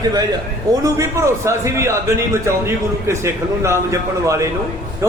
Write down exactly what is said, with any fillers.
ਬਹਿ ਜਾ। ਉਹਨੂੰ ਵੀ ਭਰੋਸਾ ਸੀ ਵੀ ਅੱਗ ਨਹੀਂ ਮਚਾਉਂਦੀ ਗੁਰੂ ਕੇ ਸਿੱਖ ਨੂੰ, ਨਾਮ ਜਪਣ ਵਾਲੇ ਨੂੰ।